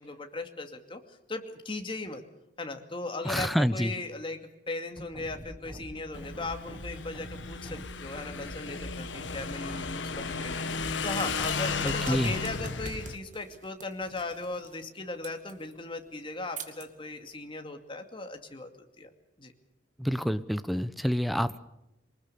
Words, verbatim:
के ऊपर ट्रस्ट कर सकते हो, तो कीजिए ही मत, है ना? तो अगर आपको हाँ कोई जी। लाइक पेरेंट्स होंगे या फिर कोई सीनियर होंगे, तो आप उनको एक बार जाके पूछ सकते हो, है ना? कंसर्न ले सकते हो कि क्या मैं यू यूज़ करूँ कि नहीं? तो हाँ, अगर लेकिन ओके। अकेले अगर कोई चीज़ को एक्सप्लोर करना चाह रहे हो और रिस्की लग रहा है, तो बिल्कुल मत कीजिएगा। आपके साथ कोई सीनियर होता है, तो अच्छी बात होती है। जी। बिल्कुल, बिल्कुल। चलिए आप